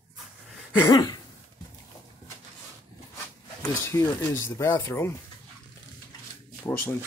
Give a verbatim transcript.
This here is the bathroom. Porcelain